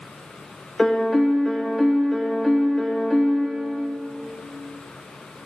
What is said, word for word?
(no speech)